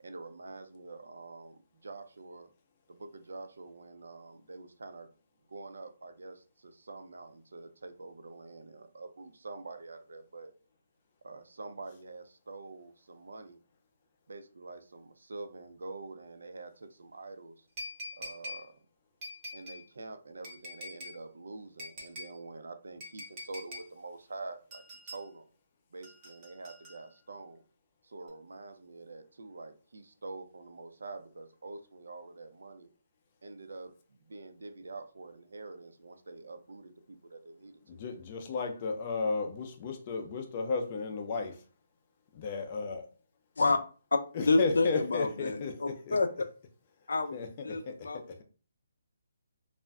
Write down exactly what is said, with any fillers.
and it reminds me of um, Joshua, the book of Joshua, when um, they was kind of going up, I guess, to some mountain to take over the land and uproot somebody out of there, but uh, somebody had stole some money, basically like some silver and gold, and they had took some idols uh, in their camp and everything. They ended up losing, and then when I think he consulted with the Most High, like he told them, basically, and they had the guy stoned. So it reminds me of that too, like he stole from the Most High, because ultimately all of that money ended up being divvied out for an inheritance once they uprooted the people that they needed to. Just, just like the uh, what's what's the what's the husband and the wife that. Uh... Wow, I was just thinking about that. I was just about that.